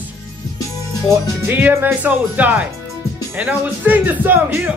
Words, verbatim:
or D M X I will die. And I will sing the song here